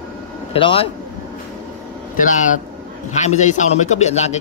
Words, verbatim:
Thế thôi. Thế là hai mươi giây sau nó mới cấp điện ra cái